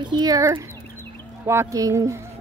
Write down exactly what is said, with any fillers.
Here, walking